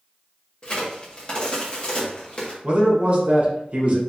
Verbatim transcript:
Whether it was that he was a